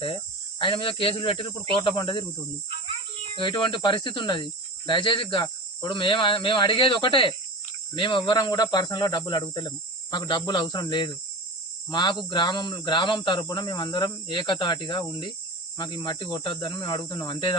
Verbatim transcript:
చేస్తే ఆయన మీద కేసులు పెట్టి ఇప్పుడు కోర్టుల పంట తిరుగుతుంది. ఇటువంటి పరిస్థితి ఉన్నది. దయచేసి ఇప్పుడు మేము మేము అడిగేది ఒకటే, మేము ఎవ్వరం కూడా పర్సనల్గా డబ్బులు అడుగుతలేము, మాకు డబ్బులు అవసరం లేదు. మాకు గ్రామం గ్రామం తరపున మేము అందరం ఏకతాటిగా ఉండి మాకు ఈ మట్టి కొట్టొద్దని మేము అడుగుతున్నాం అంతే.